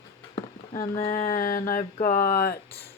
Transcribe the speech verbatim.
And then I've got